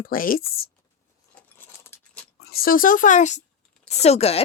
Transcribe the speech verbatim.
place. So, so far, so good.